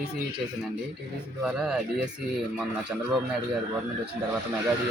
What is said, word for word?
TDC చేసిందండి. TDC ద్వారా DSC మొన్న చంద్రబాబు నాయుడు గారు గవర్నమెంట్ వచ్చిన తర్వాత మెగా